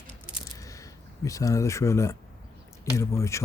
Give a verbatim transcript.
Bir tane de şöyle iri boyu